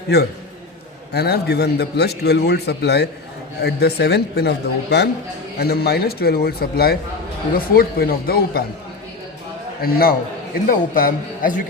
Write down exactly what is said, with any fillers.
Here, and I have given the plus twelve volt supply at the seventh pin of the op-amp and the minus twelve volt supply to the fourth pin of the op-amp. And now, in the op-amp, as you can